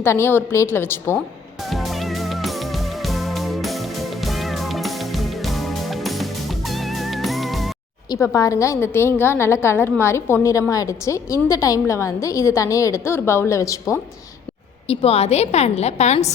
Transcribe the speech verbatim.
தனியாக ஒரு பிளேட்டில் வச்சுப்போம். இப்போ பாருங்கள், இந்த தேங்காய் நல்லா கலர் மாதிரி பொன்னிறமாக ஆகிடுச்சு. இந்த டைமில் வந்து இது தனியாக எடுத்து ஒரு பவுலில் வச்சுப்போம். இப்போது அதே பேனில் பேன்